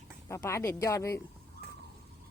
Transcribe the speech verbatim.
ป้าป้าเด็ดยอดไว้